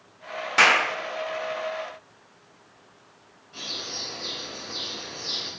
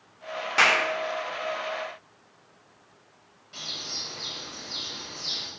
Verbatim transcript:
(no speech)